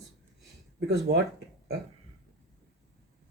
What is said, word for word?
because what uh,